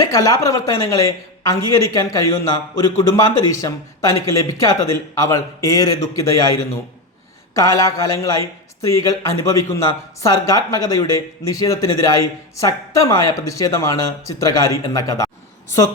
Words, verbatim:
കലാപ്രവർത്തനങ്ങളെ അംഗീകരിക്കാൻ കഴിയുന്ന ഒരു കുടുംബാന്തരീക്ഷം തനിക്ക് ലഭിക്കാത്തതിൽ അവൾ ഏറെ ദുഃഖിതയായിരുന്നു. കാലാകാലങ്ങളായി സ്ത്രീകൾ അനുഭവിക്കുന്ന സർഗാത്മകതയുടെ നിഷേധത്തിനെതിരായി ശക്തമായ പ്രതിഷേധമാണ് ചിത്രകാരി എന്ന കഥ.